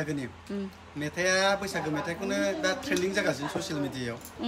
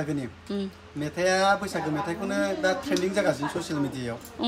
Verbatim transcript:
मेथाइआ बैसागो मेथाइखौनो दा ट्रेन्डिं जागासिनो ससियेल मिडियायाव